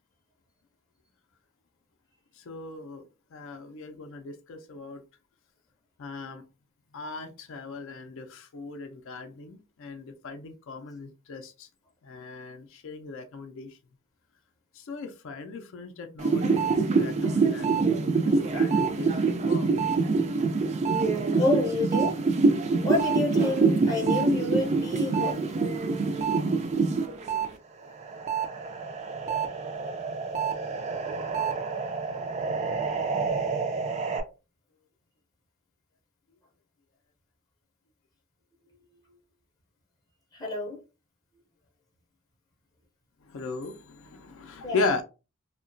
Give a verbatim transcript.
So uh, we are gonna discuss about um, art, travel, and uh, food and gardening, and finding common interests and sharing recommendation. So I finally finished that novel you recommended Oh, really? What did you think? I knew you would be hooked. Hello? Hello. Yeah. Yeah,